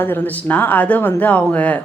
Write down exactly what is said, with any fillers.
அது இருந்துச்சுன்னா அதை வந்து அவங்க